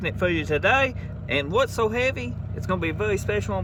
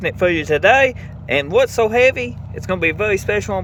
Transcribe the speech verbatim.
for you today. And what's so heavy? It's going to be very special